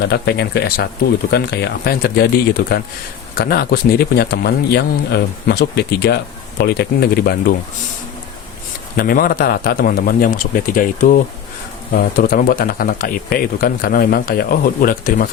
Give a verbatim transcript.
dadak pengen ke S satu gitu kan, kayak apa yang terjadi gitu kan. Karena aku sendiri punya teman yang e, masuk D tiga Politeknik Negeri Bandung. Nah memang rata-rata teman-teman yang masuk D tiga itu e, terutama buat anak-anak K I P itu kan, karena memang kayak oh udah keterima